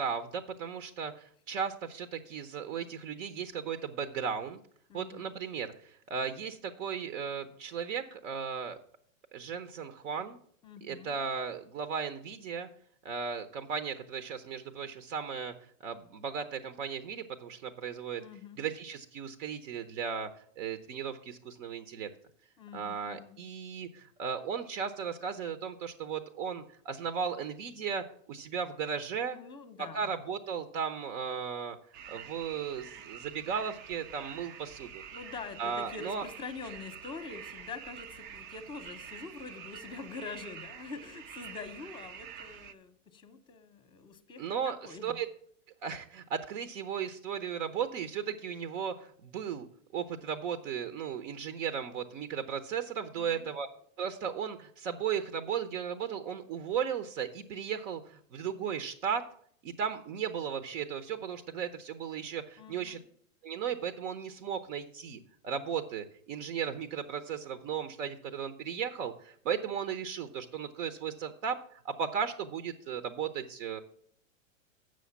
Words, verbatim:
Правда, потому что часто все-таки у этих людей есть какой-то бэкграунд. Вот, Мгм. например, э, есть такой э, человек, э, Дженсен Хуан, Мгм. это глава NVIDIA, э, компания, которая сейчас, между прочим, самая э, богатая компания в мире, потому что она производит Мгм. графические ускорители для э, тренировки искусственного интеллекта. А, Мгм. И э, он часто рассказывает о том, то, что вот он основал NVIDIA у себя в гараже, Ну да. пока работал там, э, в з забегаловке, там мыл посуду. Ну да, это А, такие но распространенные истории. Всегда кажется, вот я тоже сижу вроде бы у себя в гараже, да, создаю, а вот, э, почему-то успех не но такой. стоит открыть его историю работы, и все-таки у него был опыт работы, ну, инженером вот микропроцессоров до Мгм. этого. Просто он с обоих работ, где он работал, он уволился и переехал в другой штат, и там не было вообще этого всего, потому что тогда это все было еще не очень Мгм. распространено, и поэтому он не смог найти работы инженеров микропроцессоров в новом штате, в который он переехал. Поэтому он и решил, то, что он откроет свой стартап, а пока что будет э, работать э,